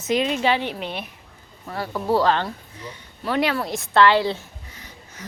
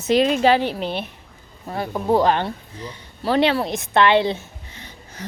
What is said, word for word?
Siri gani mi mga kabuang mo ni among style